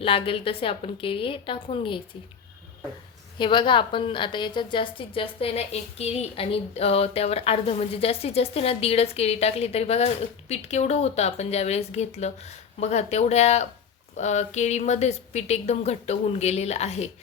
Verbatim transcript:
लागेल तसे आपण केळी टाकून घ्यायची. हे बघा आपण आता याच्यात जास्तीत जास्त आहे ना एक केळी आणि त्यावर अर्ध म्हणजे जास्तीत जास्त ना दीडच केळी टाकली तरी बघा पीठ केवढं होतं आपण ज्यावेळेस घेतलं. बघा तेवढ्या केळीमध्येच पीठ एकदम घट्ट होऊन गेलेलं आहे.